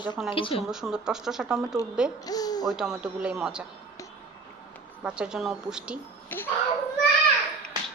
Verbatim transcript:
যখন একদম সুন্দর সুন্দর টসটসা টমেটো উঠবে ওই টমেটোগুলোই মজা, বাচ্চার জন্য পুষ্টি।